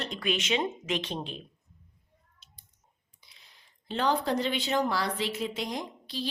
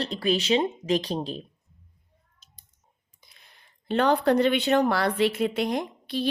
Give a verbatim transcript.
Equation देखेंगे। Law of conservation of mass देख लेते हैं कि